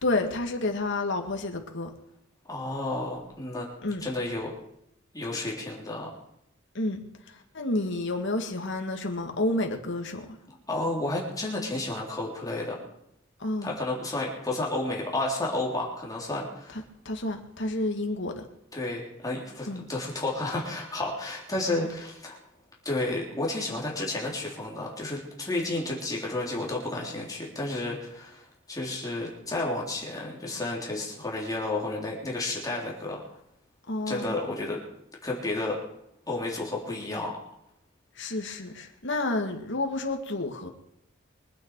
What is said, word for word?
对，他是给他老婆写的歌。哦，那真嗯的有有水平的。嗯，那你有没有喜欢的什么欧美的歌手啊？哦，我还真的挺喜欢 Coldplay 的。他哦，可能不算不算欧美吧，啊，算欧吧，可能算。他他算他是英国的。对，哎，不嗯都不多了，好，但是对我挺喜欢他之前的曲风的，就是最近这几个专辑我都不感兴趣，但是就是再往前，就 Scientist 或者 Yellow 或者那那个时代的歌，真的哦，我觉得跟别的欧美组合不一样。是是是。那如果不说组合，